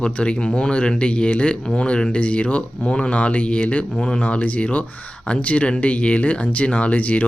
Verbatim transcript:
பொறுத்த வரைக்கும் மூணு ரெண்டு ஏழு மூணு ரெண்டு ஜீரோ மூணு நாலு ஏழு மூணு நாலு ஜீரோ அஞ்சு ரெண்டு ஏழு அஞ்சு நாலு ஜீரோ